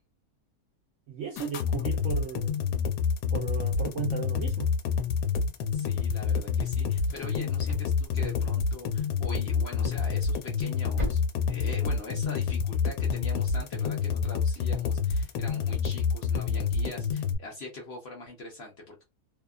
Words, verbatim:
Y eso, descubrir por, por, por cuenta de uno mismo. Sí, la verdad que sí. Pero oye, ¿no sientes tú que de pronto, oye, bueno, o sea, esos pequeños, eh, bueno, esa dificultad que teníamos antes, ¿verdad? Que no traducíamos, éramos muy chicos, no habían guías, hacía que el juego fuera más interesante, porque